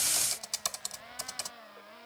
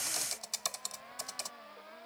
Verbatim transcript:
(no speech)